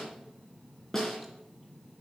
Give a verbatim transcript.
(no speech)